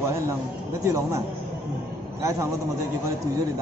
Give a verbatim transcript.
我还能那几龙呢？该场了，他妈在给把它推着的。